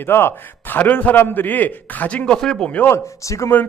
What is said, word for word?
다른 사람들이 가진 것을 보면 지금은